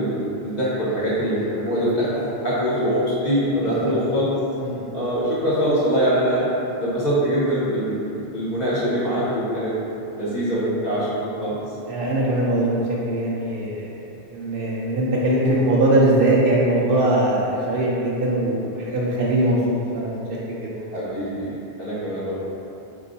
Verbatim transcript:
الضحك والحاجات اللي بيحبوها دي، وفي الآخر بتضحكوا وتبقوا مبسوطين في الآخر وخلاص. إمم. آه، شكرًا خالص والله، يعني أنا اتبسطت جدًا بال بالمناقشة دي معاك، وكانت لذيذة وممتعة، شكرًا خالص. آآ أنا كمان والله متشكر يعني إن إن أنت كلمتني في الموضوع ده بالذات، يعني موضوع شيّق جدًا وحاجة بتخلّيني مبسوط، فمتشكر جدًا. حبيبي، أنا كمان والله.